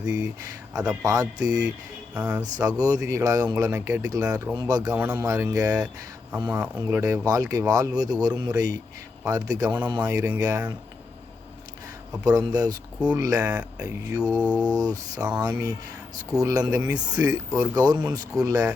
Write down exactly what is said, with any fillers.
இது அதை பார்த்து சகோதரிகளாக உங்களை நான் கேட்டுக்கலாம், ரொம்ப கவனமாக இருங்க. ஆமாம், உங்களுடைய வாழ்க்கை வாழ்வது ஒரு முறை, பார்த்து கவனமாக இருங்க. அப்புறம் இந்த ஸ்கூலில், ஐயோ சாமி, ஸ்கூலில் அந்த மிஸ்ஸு, ஒரு கவர்மெண்ட் ஸ்கூலில்